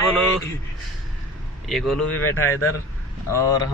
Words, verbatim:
गोलू, ये गोलू भी बैठा है इधर और